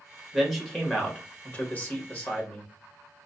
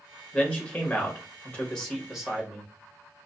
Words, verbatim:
Then she came out, and took a seat beside me.